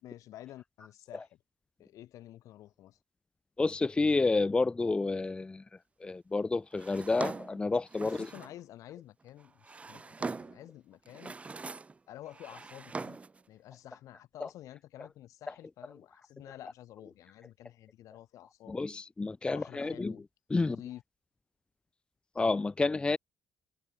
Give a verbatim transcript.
ماشي، بعيدا عن الساحل، ايه تاني ممكن اروحه مثلا؟ بص في آه، برضو آه، آه، برضو في الغردقة أنا رحت برضو. بص انا عايز انا عايز مكان مش انا عايز مكان اروق فيه اعصابي، ما يبقاش زحمه حتى اصلا. يعني انت كلامك من الساحل فاهم، حسيت ان انا لا مش عايز اروح. يعني عايز مكان هادي كده اروق فيه اعصابي، بص مكان بحر هادي. حلو نظيف. اه مكان هادي